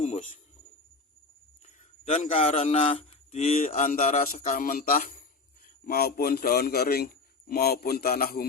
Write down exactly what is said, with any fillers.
humus. Dan karena di antara sekam mentah maupun daun kering maupun tanah humus